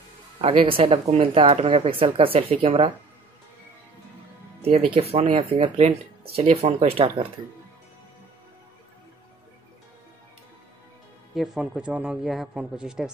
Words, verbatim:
आगे का साइड आपको मिलता है आठ मेगापिक्सल का सेल्फी कैमरा। तो ये देखिए फ़ोन या फिंगरप्रिंट। चलिए फ़ोन को स्टार्ट करते हैं। ये फ़ोन कुछ ऑन हो गया है। फ़ोन कुछ स्टेप